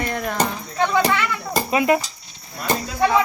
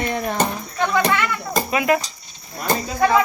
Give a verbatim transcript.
कोणतं